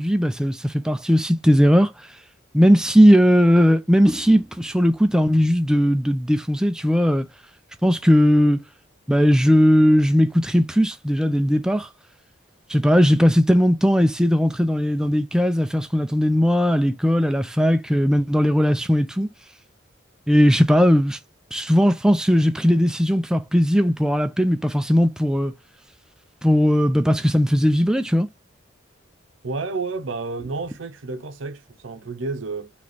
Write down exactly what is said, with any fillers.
vie, bah, ça, ça fait partie aussi de tes erreurs. Même si, euh, même si p- sur le coup, tu as envie juste de, de te défoncer, tu vois, euh, je pense que bah, je, je m'écouterai plus déjà dès le départ. Je sais pas, j'ai passé tellement de temps à essayer de rentrer dans les, dans des cases, à faire ce qu'on attendait de moi, à l'école, à la fac, euh, même dans les relations et tout. Et je sais pas, euh, je- souvent je pense que j'ai pris les décisions pour faire plaisir ou pour avoir la paix, mais pas forcément pour, euh, pour, euh, bah, parce que ça me faisait vibrer, tu vois. Ouais, ouais, bah euh, non, je suis vrai que je suis d'accord, c'est vrai que je trouve ça un peu gaze.